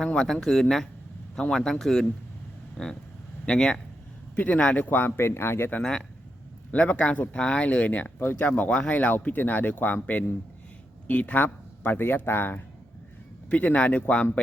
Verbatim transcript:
ทั้งวันทั้งคืนนะทั้งวันทั้งคืนอ่าอย่างเงี้ยพิจารณาด้วยความเป็นอายตนะและประการสุดท้ายเลยเนี่ยพระพุทธเจ้าบอกว่าให้เราพิจารณาด้วยความเป็นอิทัปปัจจยตาพิจารณาด้วยความเป็น